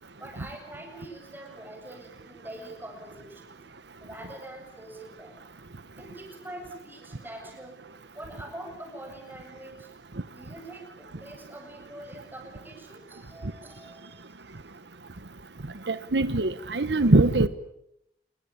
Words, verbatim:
but I try to use them gradually in daily conversation rather than forcing them. It keeps my speech natural. What about the body language? Do you think it plays a big role in communication? Definitely, I have noticed